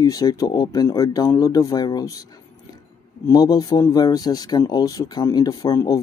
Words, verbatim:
user to open or download the virus. Mobile phone viruses can also come in the form of